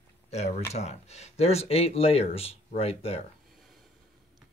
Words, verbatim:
every time. There's eight layers right there.